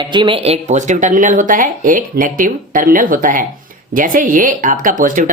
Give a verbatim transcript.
Battery में एक positive terminal होता है, एक नेगेटिव टर्मिनल होता है। जैसे ये आपका पॉजिटिव